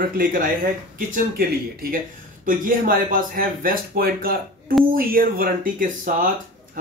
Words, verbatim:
लेकर आए हैं किचन के लिए, ठीक है। तो ये हमारे पास है वेस्ट पॉइंट का टू ईयर वारंटी के साथ